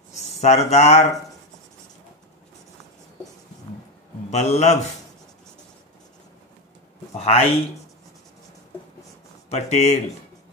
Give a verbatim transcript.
सरदार वल्लभ भाई पटेल।